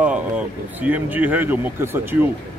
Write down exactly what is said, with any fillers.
CMG है जो मुख्य सचिव